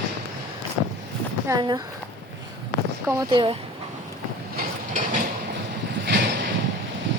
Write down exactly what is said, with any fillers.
Yani como te ve.